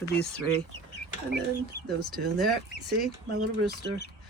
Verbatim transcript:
for these three. And then those two. There, see, my little rooster.